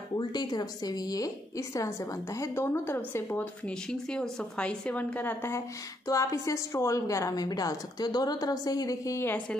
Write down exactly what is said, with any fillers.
उल्टी तरफ से भी ये इस तरह से बनता है, दोनों तरफ से बहुत फिनिशिंग से और सफाई से बनकर आता है। तो आप इसे स्टॉल वगैरह में भी डाल सकते हो, दोनों तरफ से ही देखिए ये ऐसे